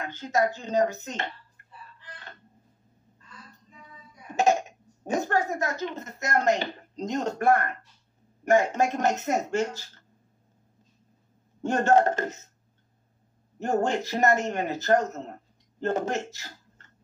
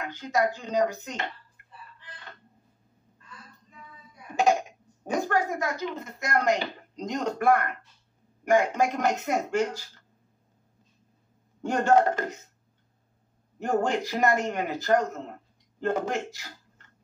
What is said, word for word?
She thought you'd never see it. This person thought you was a cellmate and you was blind. Like, make it make sense, bitch. You're a dark priest. You're a witch. You're not even a chosen one. You're a witch.